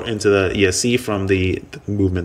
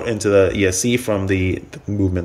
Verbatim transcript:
into the E S C from the, the movement.